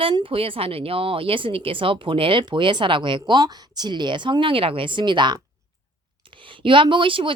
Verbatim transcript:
보혜사는요, 예수님께서 보낼 보혜사라고 했고 진리의 성령이라고 했습니다. 요한복음 십오